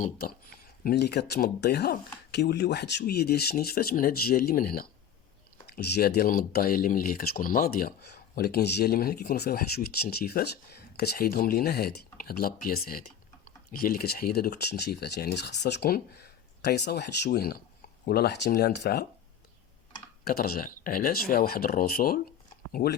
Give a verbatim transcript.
المضه ملي كتمضيها كيولي واحد شويه ديال الشنيتفات من هاد الجهه اللي من هنا. الجهه ديال المضه هي اللي ملي هي كتكون ماضيه، ولكن الجهه اللي من هنا كيكونوا فيها واحد شويه التشنتيفات كتحيدهم لينا. هادي هاد لابياس هادي هي اللي كتحيد هذوك التشنتيفات، يعني خاصها تكون قايصه واحد شويه هنا. ولا لاحظتي ملي غندفعها كترجع، علاش؟ فيها واحد الرسول هو اللي